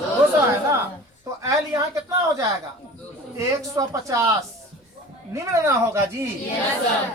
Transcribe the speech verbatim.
दो सौ है ना, तो एल यहाँ कितना हो जाएगा, एक सौ पचास। निम्न ना होगा जी।